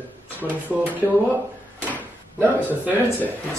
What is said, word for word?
twenty-four kilowatt. No, it's a thirty. It's